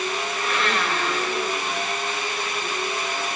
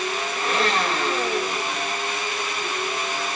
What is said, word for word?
(no speech)